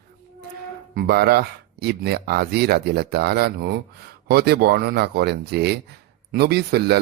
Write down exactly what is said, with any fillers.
বারাহ ইবনে আযির রাদিয়াল্লাহু তাআলা আনহু হতে বর্ণনা করেন যে নবী সাল্লাল্লাহু